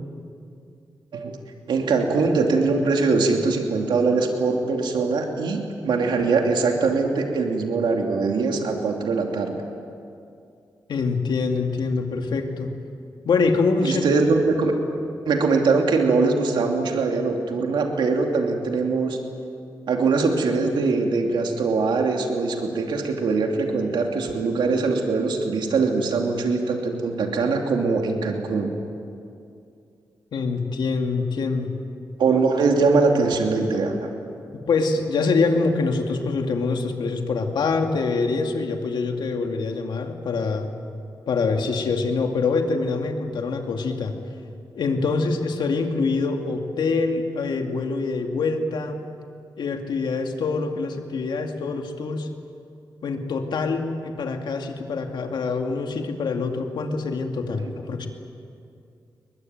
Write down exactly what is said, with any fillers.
En Cancún ya tendría un precio de doscientos cincuenta dólares por persona y manejaría exactamente el mismo horario, de diez a cuatro de la tarde. Entiendo, entiendo, perfecto. Bueno, ¿y cómo Y funciona? ustedes no- me, come- me comentaron que no les gustaba mucho la vida nocturna, pero también tenemos algunas opciones de, de gastrobares o discotecas que podrían frecuentar, que son lugares a los cuales los turistas les gusta mucho ir tanto en Punta Cana como en Cancún. Entiendo, entiendo. ¿O no les llama la atención la idea? Pues ya sería como que nosotros consultemos nuestros precios por aparte, ver eso, y ya pues ya yo te volvería a llamar para, para ver si sí o si no. Pero oye, terminame de contar una cosita. Entonces, estaría incluido hotel, eh, vuelo ida y vuelta, eh, actividades, todo lo que las actividades, todos los tours. O en total, eh, para cada sitio y para cada, para un sitio y para el otro, ¿cuánto sería en total? Aproximadamente.